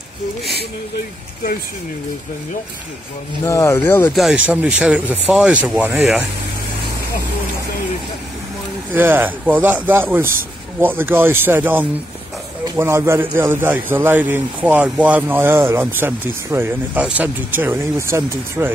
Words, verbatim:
So which one are they dosing you with then, the Oxford one? No, the other day somebody said it was a Pfizer one here. That's the one that's only effective. Yeah, well that, that was what the guy said on uh, when I read it the other day, because a lady inquired, why haven't I heard? I'm seventy-three, and uh, seventy-two, and he was seventy-three.